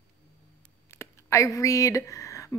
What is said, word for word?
I read